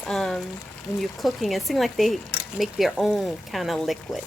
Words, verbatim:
um, when you're cooking. It seems like they make their own kind of liquid.